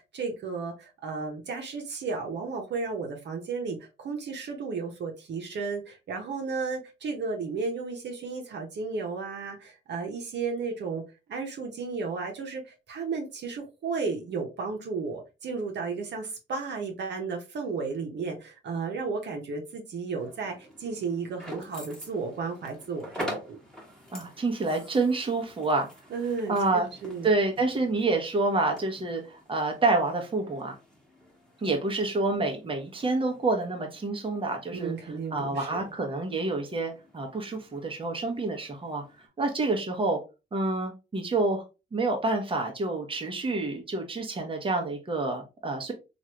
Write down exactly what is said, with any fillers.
这个呃加湿器啊，往往会让我的房间里空气湿度有所提升。然后呢，这个里面用一些薰衣草精油啊，呃，一些那种桉树精油啊，就是它们其实会有帮助我进入到一个像 S P A 一般的氛围里面，呃，让我感觉自己有在进行一个很好的自我关怀、自我照顾。啊，听起来真舒服啊！嗯，啊，对，但是你也说嘛，就是呃，带娃的父母啊，也不是说每每一天都过得那么轻松的，就是嗯，啊、呃娃可能也有一些啊、呃不舒服的时候、生病的时候啊，那这个时候，嗯，你就没有办法就持续就之前的这样的一个呃，虽